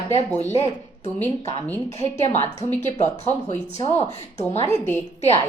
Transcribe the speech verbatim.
রাবেয়া বললেন, তুমি কামিন খাইতে মাধ্যমিকে প্রথম হইছ, তোমারে দেখতে আই